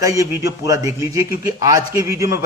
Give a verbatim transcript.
का ये वीडियो पूरा देख लीजिए, क्योंकि आज के वीडियो में